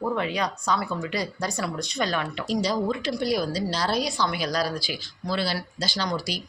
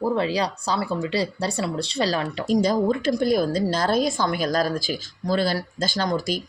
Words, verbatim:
ஒரு வழியாக சாமி கும்பிட்டு தரிசனம் முடிச்சுட்டு வெளில வந்துட்டோம். இந்த ஒரு டெம்பிளே வந்து நிறைய சாமிகள்லாம் இருந்துச்சு. முருகன், தட்சிணாமூர்த்தி,